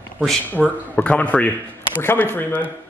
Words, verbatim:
We're, we're, we're coming for you. We're coming for you, man.